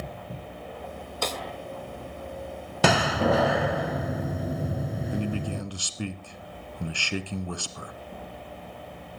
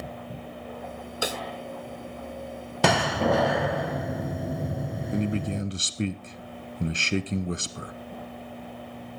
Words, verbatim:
Then he began to speak in a shaking whisper.